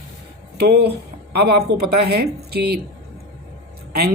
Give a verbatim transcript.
तो अब आपको पता है कि